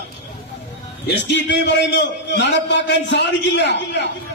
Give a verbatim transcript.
S D P പറയുന്നു നടപ്പാക്കാൻ സാധിക്കില്ല.